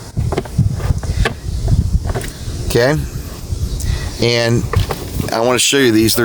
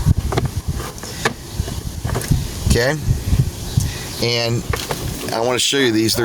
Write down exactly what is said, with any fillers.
Okay, and I want to show you these. They're